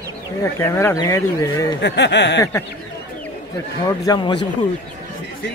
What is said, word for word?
ये कैमरा भेड़ ही है ठोट जा मजबूत।